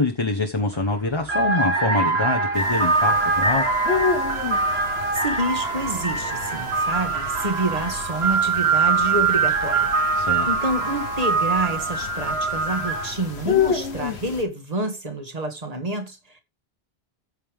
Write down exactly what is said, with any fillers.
de inteligência emocional virá só uma formalidade, perder o impacto real? Esse risco existe, sim, sabe? Se virar só uma atividade obrigatória. Certo. Então, integrar essas práticas à rotina e mostrar relevância nos relacionamentos